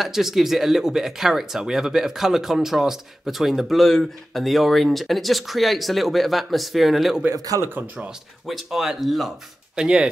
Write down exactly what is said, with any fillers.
That just gives it a little bit of character. We have a bit of colour contrast between the blue and the orange, and it just creates a little bit of atmosphere and a little bit of colour contrast, which I love. And yeah,